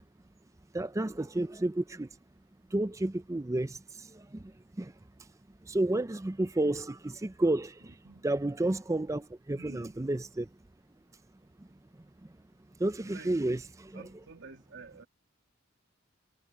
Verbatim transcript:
That, that's the sim- simple truth. Don't you people rest? So when these people fall sick, is it God that will just come down from heaven and bless them? Don't you people rest?